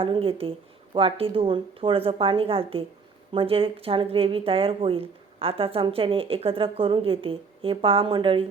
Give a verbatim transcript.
घालून घेते. वाटी धुवून थोडंसं पाणी घालते म्हणजे छान ग्रेव्ही तयार होईल. आता चमच्याने एकत्र करून घेते. हे पहा मंडळी,